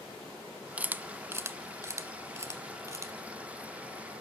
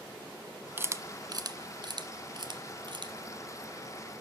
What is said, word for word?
(no speech)